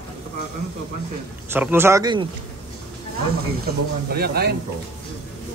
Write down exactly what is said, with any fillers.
Ano to, pansin? Sarap ng saging. Ay, makikisabungan. Kaya kain.